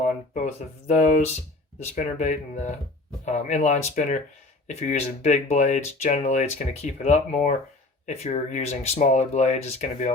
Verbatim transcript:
on both of those, the spinnerbait and the um, inline spinner. If you're using big blades, generally it's going to keep it up more. If you're using smaller blades, it's going to be able